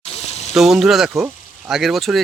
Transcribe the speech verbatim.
তো বন্ধুরা দেখো, আগের বছরে